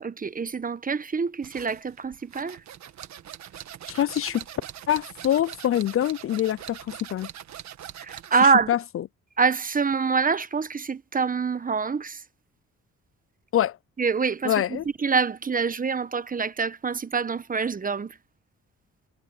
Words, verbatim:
Ok, et c'est dans quel film que c'est l'acteur principal? Je crois que si je suis pas faux, Forrest Gump, il est l'acteur principal. Si je Ah, suis pas faux. à ce moment-là, je pense que c'est Tom Hanks. Ouais, Que- oui, parce que je ouais. sais qu'il a, qu'il a joué en tant que l'acteur principal dans Forrest Gump.